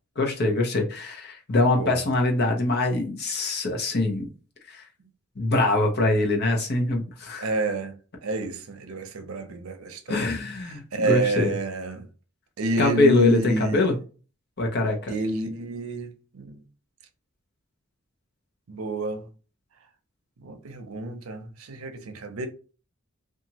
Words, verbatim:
Gostei, gostei. Dá uma personalidade mais, assim, brava pra ele, né? Assim, É, é isso. Ele vai ser o brabinho da da história. gostei. É, Cabelo, ele tem ele, cabelo? Ou é careca? ele, boa, boa pergunta. Você quer que tem cabelo?